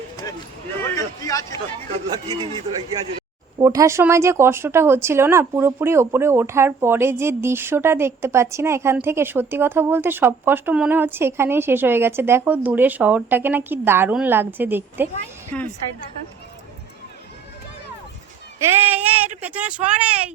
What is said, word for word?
ওঠার সময় যে কষ্টটা হচ্ছিল না, পুরোপুরি ওপরে ওঠার পরে যে দৃশ্যটা দেখতে পাচ্ছি না এখান থেকে, সত্যি কথা বলতে সব কষ্ট মনে হচ্ছে এখানেই শেষ হয়ে গেছে। দেখো দূরে শহরটাকে না কি দারুণ লাগছে দেখতে। হুম সাইড দেখা, এই এই একটু পেছনে সরে।